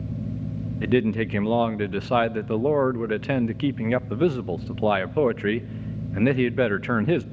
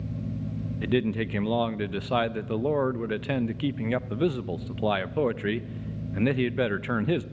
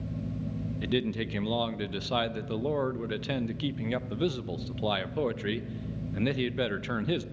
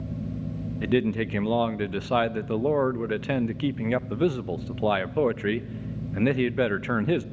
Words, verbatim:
It didn't take him long to decide that the Lord would attend to keeping up the visible supply of poetry, and that he had better turn his